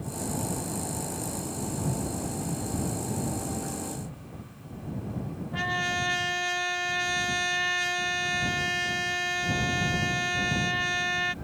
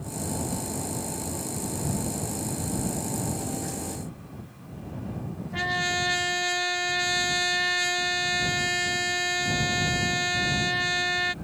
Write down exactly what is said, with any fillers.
(no speech)